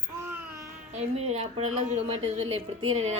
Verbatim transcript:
అప్పుడల్లా చూడమంటే చూడలే ఇప్పుడు తీరే